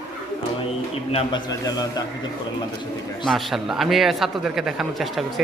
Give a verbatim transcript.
আমি ইবনে আব্বাস রাদিয়াল্লাহু তাআলা তাহফিজুল কোরআন মাদ্রাসা থেকে আসছি। মাশাআল্লাহ। আমি ছাত্রদেরকে দেখানোর চেষ্টা করছি।